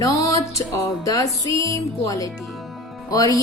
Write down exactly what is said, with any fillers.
not of the same quality. और